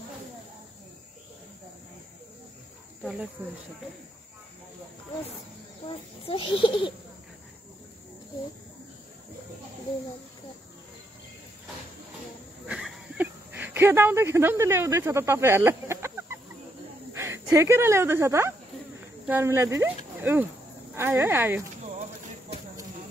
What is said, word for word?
Telepon siya. खेदाउँदै खेदाउँदै ल्याउँदैछ त तपाईहरुलाई छेकेर ल्याउँदैछ त शर्मिला दिदी उ आयो है आयो